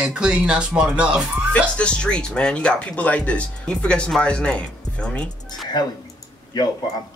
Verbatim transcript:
And clearly he not smart enough. Fix the streets, man. You got people like this. You forget somebody's name. You feel me? Hell, yo, bro, I'm